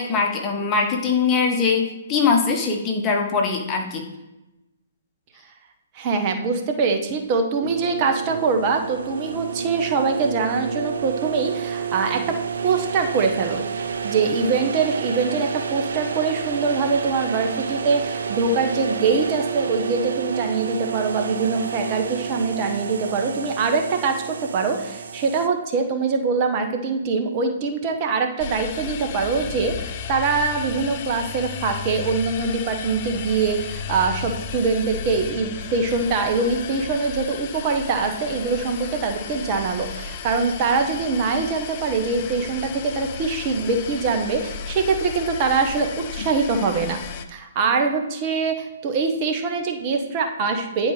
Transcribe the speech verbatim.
Marketing এর যে team আছে সেই টিমটার উপরেই আর কি। হ্যাঁ হ্যাঁ, বুঝতে পেরেছি। তো তুমি যে কাজটা করবা, তো তুমি হচ্ছে সবাইকে জানানোর জন্য প্রথমেই আহ, একটা পোস্টার করে ফেলো, যে ইভেন্টের ইভেন্টের একটা পোস্টার করে সুন্দরভাবে তোমার ভার্সিটিতে ঢোকার যে গেট আছে ওই গেটে তুমি টানিয়ে দিতে পারো, বা বিভিন্ন ফ্যাকাল্টির সামনে টানিয়ে দিতে পারো। তুমি আরও একটা কাজ করতে পারো, সেটা হচ্ছে তুমি যে বললা মার্কেটিং টিম, ওই টিমটাকে আর একটা দায়িত্ব দিতে পারো যে তারা বিভিন্ন ক্লাসের ফাঁকে অন্যান্য ডিপার্টমেন্টে গিয়ে সব স্টুডেন্টদেরকে এই সেশনটা এবং এই সেশনের যত উপকারিতা আছে এগুলো সম্পর্কে তাদেরকে জানালো। কারণ তারা যদি নাই জানতে পারে যে এই সেশনটা থেকে তারা কী শিখবে, কী জানবে, সেক্ষেত্রে কিন্তু তারা আসলে উৎসাহিত হবে না। আর হচ্ছে তো এই সেশনে যে গেস্টরা আসবে